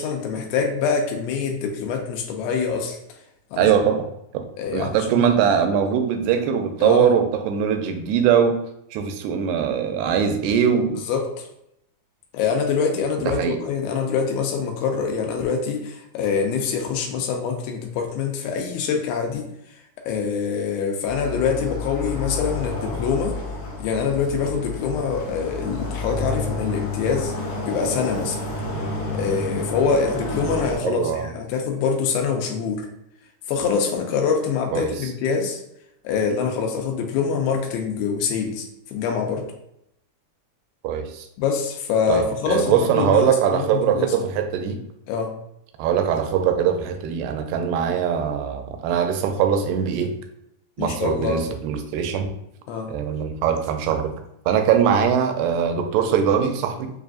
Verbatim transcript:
اصلا انت محتاج بقى كمية دبلومات مش طبيعية اصلا ايوه علشان طبعا طبعا محتاج طول يعني. ما انت موجود بتذاكر وبتطور اه وبتاخد نولج جديده وتشوف السوق ما- عايز ايه و... بالظبط. يعني انا دلوقتي انا ده دلوقتي والله، حقيقي. يعني انا دلوقتي مثلا مقرر، يعني انا دلوقتي آه، نفسي اخش مثلا ماركتنج ديبارتمنت في اي شركه عادي. آه، فانا دلوقتي بقوي مثلا الدبلومه. يعني انا دلوقتي باخد دبلومه، آه، حضرتك عارف ان الامتياز بيبقى سنه مثلا. آه، فهو الدبلومه انا خلاص ايوه يعني هتاخد برضو سنه وشهور. فخلاص فانا قررت مع بدايه كويس. الامتياز آه، ان انا خلاص اخد دبلومه ماركتنج وسيلز في الجامعه برضو. كويس. بس ف- طيب فخلاص آه، انا بص انا فكرت ان هقول انا لك على استنى خبره كده في خلصت. الحته دي. اه. هقول لك على خبره كده في الحته دي. انا كان معايا، انا لسه مخلص ام بي اي، ما شاء ماستر بزنس الله. ادمنستريشن اه. من حوالي كام شهر. فانا كان معايا آه، دكتور صيدلي صاحبي